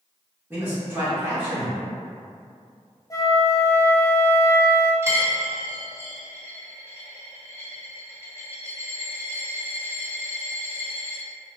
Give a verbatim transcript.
We must try to capture him.